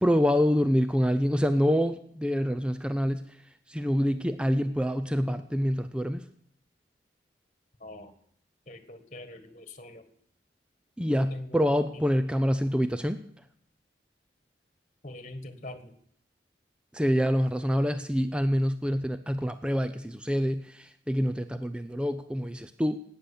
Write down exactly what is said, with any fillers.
probado dormir con alguien, o sea, no de relaciones carnales, sino de que alguien pueda observarte mientras duermes? No, è contrario, vivo solo. ¿Y has Tengo probado poner cámaras en tu habitación? Podría intentarlo. Sería lo más razonable, así al menos pudieras tener alguna prueba de que sí sucede, de que no te estás volviendo loco, como dices tú.